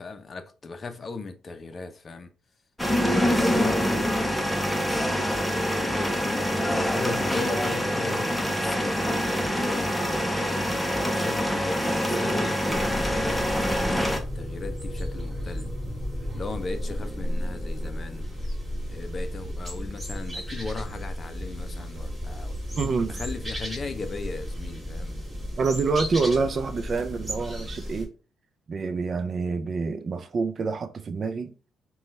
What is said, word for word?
فاهم، انا كنت بخاف قوي من التغييرات، فاهم. التغييرات دي بشكل مختلف، لو ما بقتش اخاف منها زي زمان. بقيت اقول مثلا اكيد وراها حاجه هتعلمني مثلا، ولا مم. اخلي اخليها ايجابيه يا زميلي، فاهم. انا دلوقتي والله يا صاحبي فاهم اللي هو انا ماشي بايه، ب- ب- يعني بمفهوم كده حاطه في دماغي،